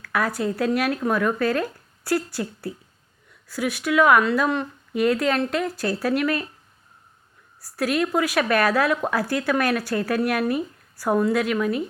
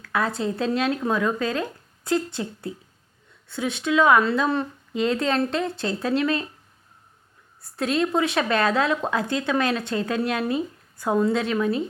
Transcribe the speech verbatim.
ఆ చైతన్యానికి మరో పేరే చిచ్చక్తి. సృష్టిలో అందం ఏది అంటే చైతన్యమే. స్త్రీ పురుష భేదాలకు అతీతమైన చైతన్యాన్ని సౌందర్యమని,